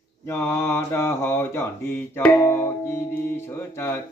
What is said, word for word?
nhà đã họ chọn đi cho chi đi sửa trại